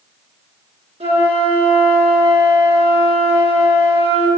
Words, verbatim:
(no speech)